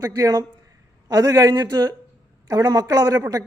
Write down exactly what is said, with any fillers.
Protect ചെയ്യണം. അത് കഴിഞ്ഞിട്ട് അവിടെ മക്കൾ അവരെ പ്രൊട്ടക്റ്റ്